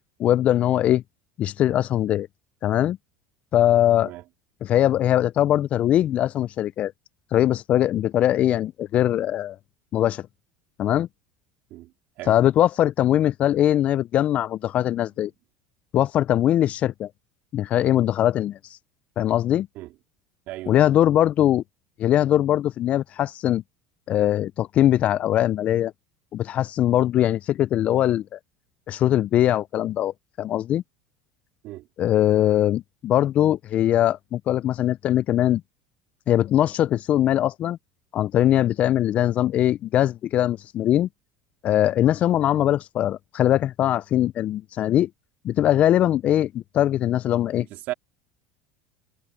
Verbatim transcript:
ويبدا ان هو ايه يشتري الاسهم ديت. تمام. ف تمام. فهي هي تعتبر برضه ترويج لاسهم الشركات، ترويج بس بطريقه بطريقة ايه يعني غير آه، مباشره. تمام. مم. حلو. فبتوفر التمويل من خلال ايه ان هي بتجمع مدخرات الناس دي، توفر تمويل للشركه من خلال ايه مدخرات الناس. فاهم قصدي؟ مم. ايوه وليها فاهم. دور برضو، هي ليها دور برضو في ان هي بتحسن آه، التقييم بتاع الاوراق الماليه، وبتحسن برضو يعني فكره اللي هو ال- شروط البيع والكلام ده. فاهم قصدي؟ مم. آه، برضو هي ممكن اقول لك مثلا ان هي بتعمل كمان، هي بتنشط السوق المالي اصلا عن طريق ان هي بتعمل زي نظام ايه جذب كده للمستثمرين. آه، الناس اللي هم معاهم مبالغ صغيره. خلي بالك احنا طبعا عارفين الصناديق بتبقى غالبا ايه بتارجت الناس اللي هم ايه. بتستهدف